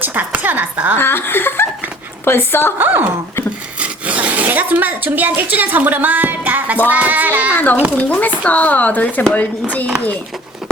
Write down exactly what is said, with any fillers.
다 채워놨어. 아, 벌써? 어. 내가 준마, 준비한 일 주년 선물은 뭘까? 맞춰봐라. 뭐지? 너무 궁금했어. 도대체 뭔지.